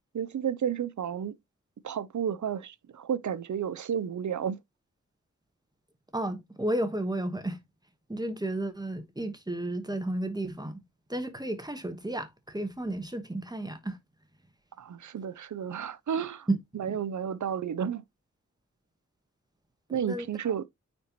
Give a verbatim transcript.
尤其在健身房跑步的话，会感觉有些无聊。哦，我也会，我也会，你就觉得一直在同一个地方，但是可以看手机呀，可以放点视频看呀。啊，是的，是的，蛮有蛮有道理的。那你那平时有